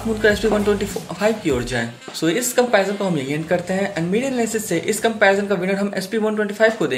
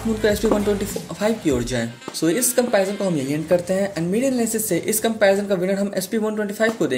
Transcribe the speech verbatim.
उनका S P one twenty five की ओर जाए। सो इस कंपैरिजन को हम यही एंड करते हैं एंड मेरे एनालिसिस से इस कंपैरिजन का विनर हम S P one twenty five को देंगे।